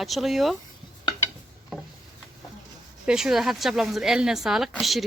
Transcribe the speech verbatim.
Açılıyor. Ve şurada Hatice ablamızın eline sağlık, pişiriyor.